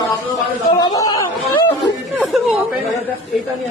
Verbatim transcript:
বাবা